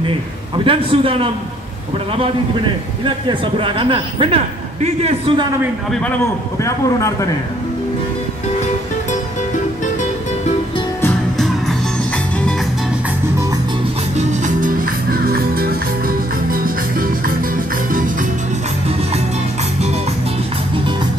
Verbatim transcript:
අපි දැන් සූදානම් ඔබට ලබා දී තිබෙන ඉලක්කය සපුරා ගන්න. මෙන්න ඩීජේ සූදානමින් අපි බලමු ඔබේ අපූර්ව නර්තනය.